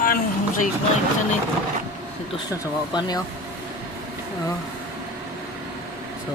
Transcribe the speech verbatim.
Musik na isa ni. Ito siya sa kapan niyo. Oh.